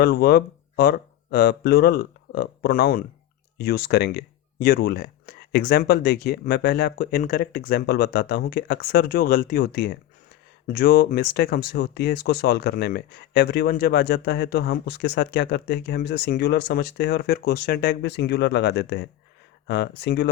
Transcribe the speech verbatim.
Verb और plural pronoun use करेंगे, ये रूल है। एग्जाम्पल देखिए, मैं पहले आपको इनकरेक्ट एग्जाम्पल बताता हूँ कि अक्सर जो गलती होती है, जो मिस्टेक हमसे होती है इसको सॉल्व करने में, एवरीवन जब आ जाता है तो हम उसके साथ क्या करते हैं कि हम इसे सिंगुलर समझते हैं और फिर क्वेश्चन टैग भी सिंगुलर लगा देते हैं, सिंगुलर